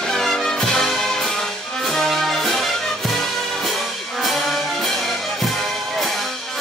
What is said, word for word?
(no speech)